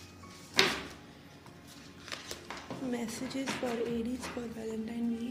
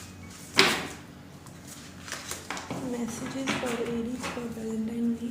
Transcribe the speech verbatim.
Messages for Aries for Valentine week.